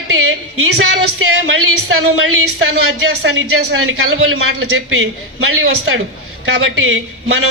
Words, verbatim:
ఈసారి వస్తే మళ్ళీ ఇస్తాను మళ్ళీ ఇస్తాను అది చేస్తాను ఇది చేస్తానని కళ్ళబొల్లి మాటలు చెప్పి మళ్ళీ వస్తాడు. కాబట్టి మనం